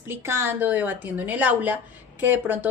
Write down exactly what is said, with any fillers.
explicando, debatiendo en el aula, que de pronto